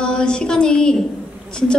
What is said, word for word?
아, 시간이 진짜